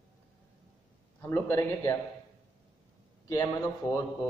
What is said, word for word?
हम लोग करेंगे क्या कि एम एन ओ फोर को